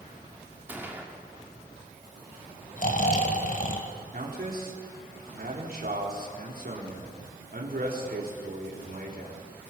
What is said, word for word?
Countess, Madame Schoss, and Sonia undressed hastily and lay down.